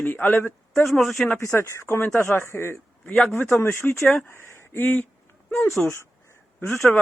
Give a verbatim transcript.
Ale też możecie napisać w komentarzach, jak wy to myślicie i no cóż, życzę wam